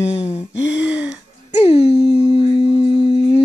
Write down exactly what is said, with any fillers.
Mm. Mm.